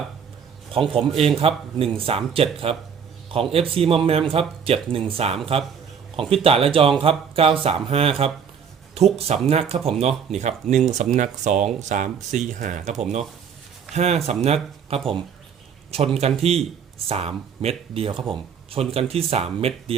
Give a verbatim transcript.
ของผมเองครับหนึ่งสามเจ็ดครับของ เอฟ ซี มอมแมมครับเจ็ดหนึ่งสามครับของพี่ต่ายระยองครับเก้าสามห้าครับทุกสำนักครับผมเนาะนี่ครับหนึ่งสำนักสอง สาม สี่ ห้าครับผมเนาะห้าสำนักครับผมชนกันที่สามเม็ดเดียวครับผมชนกันที่สามเม็ดเดียว